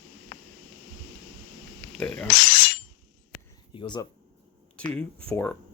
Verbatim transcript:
There. He goes up two, four.